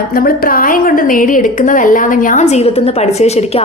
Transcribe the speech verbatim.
നമ്മൾ പ്രായം കൊണ്ട് നേടിയെടുക്കുന്നതല്ല എന്ന് ഞാൻ ജീവിതത്തിൽ നിന്ന് പഠിച്ചത് ശരിക്കും